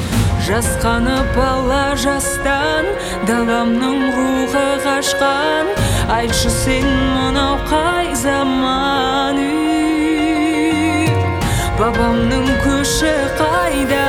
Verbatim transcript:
Жасқанып ала жастан, даламның рухы қашқан. Айтшы сен мынау қай заман үй, бабамның көші қайда?